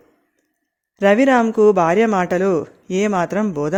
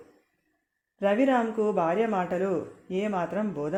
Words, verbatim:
రవిరామ్కు భార్య మాటలు ఏమాత్రం బోధ